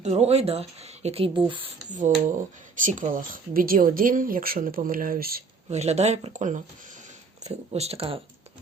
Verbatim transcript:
дроїда, який був в сіквелах. В Біді один, якщо не помиляюсь, виглядає прикольно. Ось така